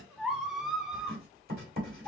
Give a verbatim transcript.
(no speech)